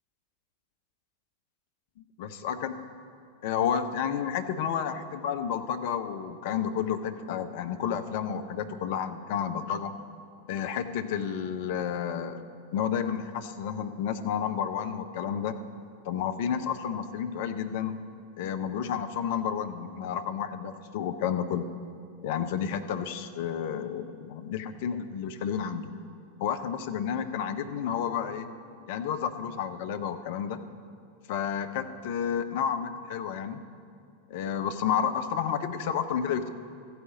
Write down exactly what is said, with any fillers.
بس اه كانت آه، هو يعني حته ان هو حته بقى البلطجه والكلام ده كله، حته آه، يعني كل افلامه وحاجاته كلها بتتكلم عن البلطجه. آه، حته ال آه، ان هو دايما يحسس الناس الناس انها نمبر واحد والكلام ده. طب ما هو في ناس اصلا ممثلين تقال جدا، آه، ما بيقولوش عن نفسهم نمبر واحد ان احنا رقم واحد بقى في السوق والكلام ده كله. يعني فدي حته مش آه، يعني دي الحاجتين اللي مش حلوين عنده. هو اخر بس برنامج كان عاجبني ان هو بقى ايه، يعني بيوزع فلوس على الغلابه والكلام ده. فكانت آه، نوعا ما كانت حلوه يعني. آه، بس مع بس طبعا هم اكيد بيكسبوا اكتر من كده بكتير.